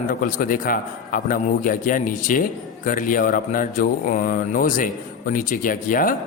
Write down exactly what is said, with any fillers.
ruffles को देखा, अपना मुंह क्या किया, नीचे कर लिया और अपना जो नोज़ है वो नीचे क्या किया,